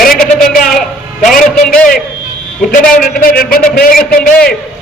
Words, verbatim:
వ్యవహరిస్తుంది, ఉద్యమాలు నిర్బంధం ప్రయోగిస్తుంది.